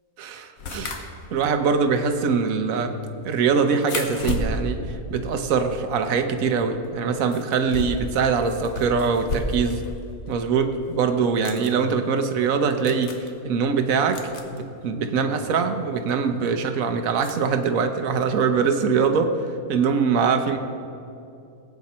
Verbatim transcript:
الواحد برضه بيحس ان ال- الرياضة دي حاجة أساسية، يعني بتأثر على حاجات كتير أوي. يعني مثلا بتخلي بتساعد على الذاكرة والتركيز. مظبوط. برضه يعني لو انت بتمارس رياضة هتلاقي النوم بتاعك بت- بتنام أسرع وبتنام بشكل عميق، على عكس الواحد دلوقتي. الواحد عشان ما بيمارس رياضة النوم معاه فيه